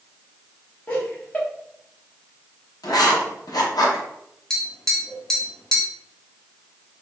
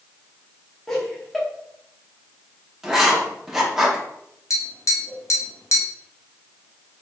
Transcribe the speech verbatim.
(no speech)